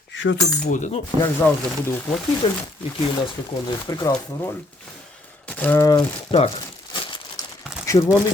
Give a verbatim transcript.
Що тут буде? Ну, як завжди, буде уплотнитель, який у нас виконує прекрасну роль. Е, так, червоний